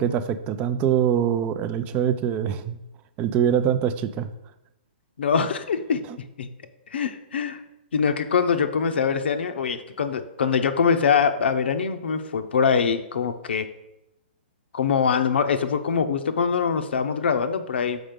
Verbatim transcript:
¿Qué te afecta tanto el hecho de que él tuviera tantas chicas? No. Sino que cuando yo comencé a ver ese anime, uy, es que cuando, cuando yo comencé a, a ver anime fue por ahí como que, como, ah, no me- eso fue como justo cuando nos estábamos graduando, por ahí